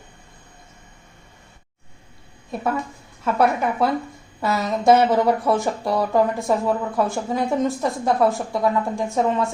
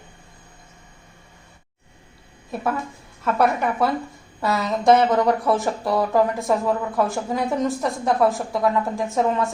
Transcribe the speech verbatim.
हे पहा, हा पराठा आपण दह्याबरोबर खाऊ शकतो, टोमॅटो सॉस बरोबर खाऊ शकतो, नाही तर नुसता सुद्धा खाऊ शकतो, कारण आपण त्यात सर्व मसाले